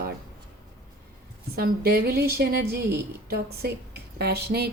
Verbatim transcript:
some devilish energy, toxic, passionate,